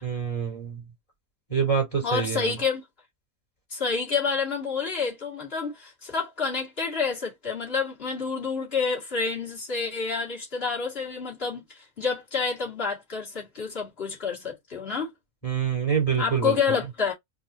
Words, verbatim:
हम्म, ये बात तो और सही है। सही के सही के बारे में बोले तो मतलब सब कनेक्टेड रह सकते हैं। मतलब मैं दूर दूर के फ्रेंड्स से या रिश्तेदारों से भी मतलब जब चाहे तब बात कर सकती हूँ, सब कुछ कर सकती हूँ ना। हम्म, नहीं, बिल्कुल आपको क्या बिल्कुल। लगता है?